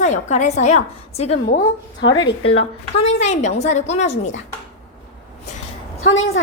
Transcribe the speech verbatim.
역할을 해서요. 지금 뭐 저를 이끌러 선행사인 명사를 꾸며줍니다. 선행사